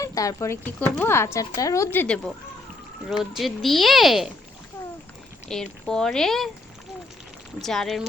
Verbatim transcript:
তারপরে কি করব, আচারটা রোদ্রে দেব। রোদ্রে দিয়ে এরপরে জারের